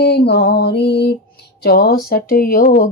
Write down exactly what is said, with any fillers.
गौरी चौसठ योग